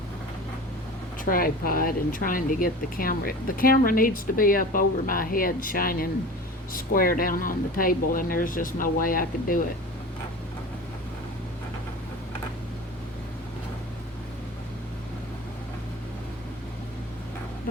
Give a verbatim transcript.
tripod and trying to get the camera. The camera needs to be up over my head, shining square down on the table, and there's just no way I could do it.